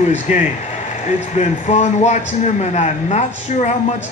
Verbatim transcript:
his game. It's been fun watching him, and I'm not sure how much